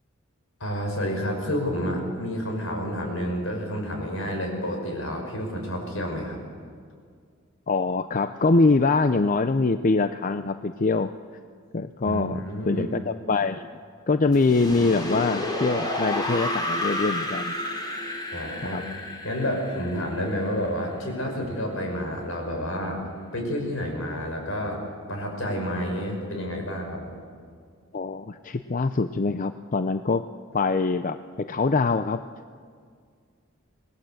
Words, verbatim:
อ่าสวัสดีครับคือผมอ่ะมีคำถามคำถามหนึ่งก็คือคำถามง่ายๆเลยปกติแล้วพี่เป็นคนชอบเที่ยวไหมครับอ๋อครับก็มีบ้างอย่างน้อยต้องมีปีละครั้งครับไปเที่ยวก็ก็อืส่วนใหญ่ก็จะไปมก็จะมีมีแบบว่าเที่ยวในประเทศและต่างประเทศด้วยเหมือนกันอ๋อนะครับงั้นแบบผมถามได้ไหมว่าแบบว่าทริปล่าสุดที่เราไปมาเราแบบว่าไปเที่ยวที่ไหนมาแล้วก็ประทับใจไหมเป็นยังไงบ้างครับอ๋อทริปล่าสุดใช่ไหมครับตอนนั้นก็ไปแบบไปเขาน์ดาวน์ครับ